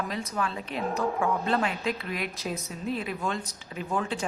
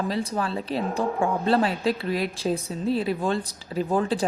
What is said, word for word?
తమిళ్ వాళ్ళకి ఎంతో ప్రాబ్లం అయితే క్రియేట్ చేసింది ఈ రివోల్ట్ రివోల్ట్